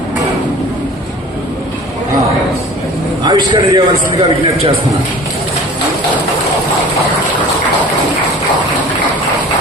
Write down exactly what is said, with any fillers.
ఆవిష్కరణ చేయవలసిందిగా విజ్ఞప్తి చేస్తున్నాను.